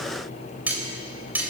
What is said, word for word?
(no speech)